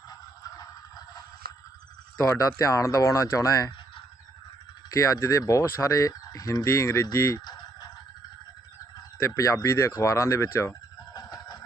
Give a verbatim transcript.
ਤੁਹਾਡਾ ਧਿਆਨ ਦਿਵਾਉਣਾ ਚਾਹੁੰਦਾ ਹੈ ਕਿ ਅੱਜ ਦੇ ਬਹੁਤ ਸਾਰੇ ਹਿੰਦੀ, ਅੰਗਰੇਜ਼ੀ ਤੇ ਪੰਜਾਬੀ ਦੇ ਅਖਬਾਰਾਂ ਦੇ ਵਿੱਚ